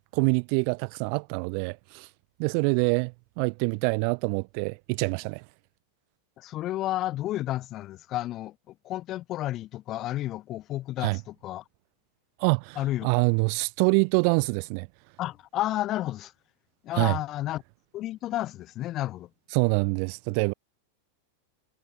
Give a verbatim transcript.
コミュニティがたくさんあったので、で、それで、あ、行ってみたいなと思って行っちゃいましたね。それはどういうダンスなんですか？あの、コンテンポラリーとか、あるいはこう、フォークダンスはい。とか、あ、あるいは、あの、ストリートダンスですね。あ、ああ、なるほど。はい。ああ、なるほど。ストリートダンスですね。なるほど。そうなんです。例えば